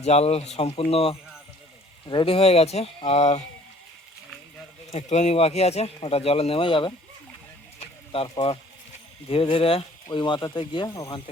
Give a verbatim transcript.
জাল সম্পূর্ণ রেডি হয়ে গেছে, আর একটুখানি বাকি আছে, ওটা জলে নেমে যাবে। তারপর ধীরে ধীরে ওই মাথাতে গিয়ে ওখান থেকে